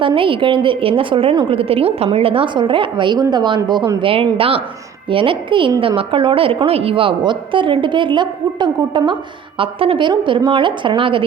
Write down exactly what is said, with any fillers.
தன்னை இகழ்ந்து, என்ன சொல்கிறேன்னு உங்களுக்கு தெரியும், தமிழில் தான் சொல்கிறேன், வைகுந்தவான் போகம் வேண்டாம், எனக்கு இந்த மக்களோடு இருக்கணும், இவா ஒத்தர் ரெண்டு பேரில் கூட்டம் கூட்டமாக அத்தனை பேரும் பெருமாளை சரணாகதி